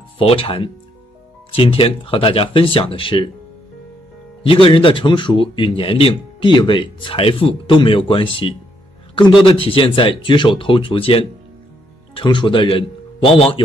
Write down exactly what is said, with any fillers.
佛禅。今天和大家分享的是，一个人的成熟与年龄、地位、财富都没有关系，更多的体现在举手投足间。成熟的人往往有